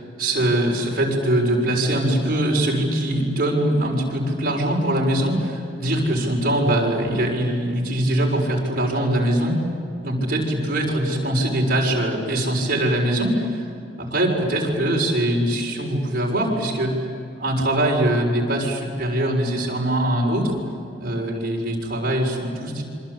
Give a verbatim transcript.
Ce ce fait de de placer un petit peu celui qui donne un petit peu tout l'argent pour la maison, dire que son temps, bah, il a il l'utilise déjà pour faire tout l'argent de la maison, donc peut-être qu'il peut être dispensé des tâches, heu, essentielles à la maison. Après, peut-être que c'est une discussion que vous pouvez avoir puisque un travail, heu, n'est pas supérieur nécessairement à un autre, heu, les les travails sont tous